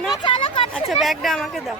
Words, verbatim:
আচ্ছা ব্যাগটা আমাকে দাও।